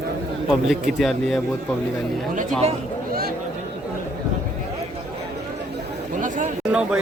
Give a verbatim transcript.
Public किती आली आहे, बहुत पब्लिक आली आहे.